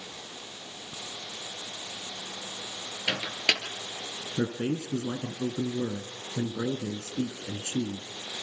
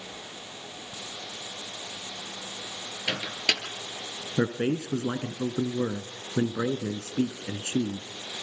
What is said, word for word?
Her face was like an open word when breakers beat and choose.